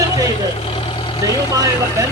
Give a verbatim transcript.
ദൈവമായുള്ള